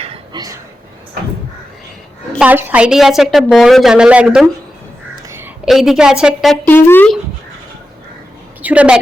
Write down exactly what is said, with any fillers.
তার সাইডেই আছে একটা বড় জানালা একদম। এইদিকে আছে একটা টিভি, কিছুটা